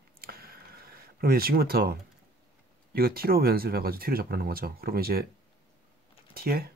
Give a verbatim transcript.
그럼 이제 지금부터 이거 t로 변수를 해가지고 t로 접근하는 거죠. 그럼 이제 t에